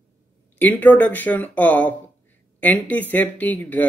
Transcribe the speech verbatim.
Introduction of antiseptic drugs.